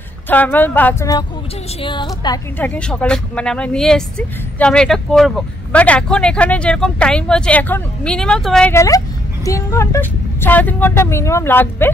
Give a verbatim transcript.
Thermal বাথরুমে খুব জিনিস প্যাকিং ট্যাকিং সকালে মানে আমরা নিয়ে এসেছি যে আমরা এটা করব। বাট এখন এখানে যেরকম টাইম হয়েছে, এখন মিনিমাম তোমায় গেলে তিন ঘন্টা সাড়ে তিন ঘন্টা মিনিমাম লাগবে।